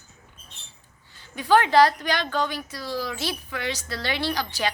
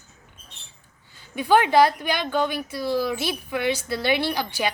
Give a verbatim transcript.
Before that, we are going to read first the learning objectives.